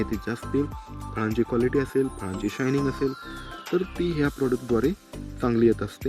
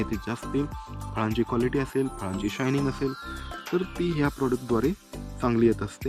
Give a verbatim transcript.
तिच्या असतील, फळांची क्वालिटी असेल, फळांची शायनिंग असेल तर ती ह्या प्रोडक्टद्वारे चांगली येत असते.